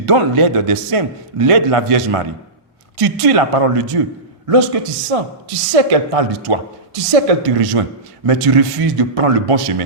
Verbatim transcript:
donnes l'aide des saints, l'aide de la Vierge Marie. Tu tues la parole de Dieu. Lorsque tu sens, tu sais qu'elle parle de toi, tu sais qu'elle te rejoint, mais tu refuses de prendre le bon chemin.